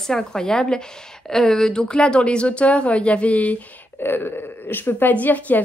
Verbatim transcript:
C'est incroyable. Euh, donc là, dans les auteurs, il y avait... Euh, je peux pas dire qu'il y avait